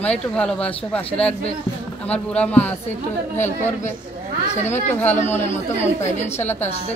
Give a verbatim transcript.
আমার একটু ভালোবাসবে, পাশে রাখবে, আমার বুড়া মা আছে একটু হেল্প করবে, সেরকম একটু ভালো মনের মতো মন পাইলে ইনশাল্লাহ তার সাথে